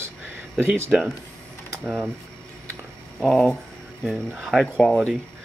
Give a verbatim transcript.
that he's done, um, all in high quality